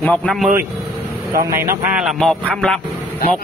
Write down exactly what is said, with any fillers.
một năm mươi, còn này nó pha là một hai mươi lăm. một